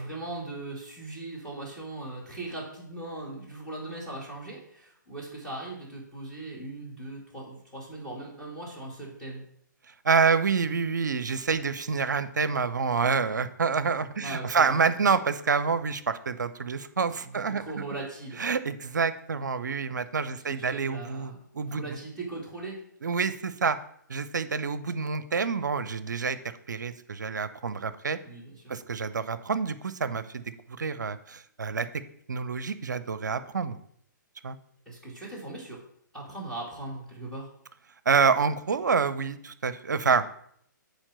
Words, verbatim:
vraiment de sujets de formation euh, très rapidement, du jour au lendemain ça va changer? Ou est-ce que ça arrive de te poser une, deux, trois, trois semaines, voire même un mois sur un seul thème? Heu, oui, oui, oui, j'essaye de finir un thème avant, heu, Ouais, enfin OK. maintenant, parce qu'avant, oui, je partais dans tous les sens. Beaucoup trop volatile. Exactement, oui, oui, maintenant j'essaye Tu d'aller aimes au bout la au bout de volatilité contrôlée? oui, c'est ça. J'essaye d'aller au bout de mon thème. Bon, j'ai déjà été repérer ce que j'allais apprendre après, Oui, bien sûr. parce que j'adore apprendre. Du coup, ça m'a fait découvrir, heu heu, la technologie que j'adorais apprendre, tu vois? Est-ce que tu as été formé sur apprendre à apprendre quelque part? Heu, en gros, heu, oui, tout à fait, enfin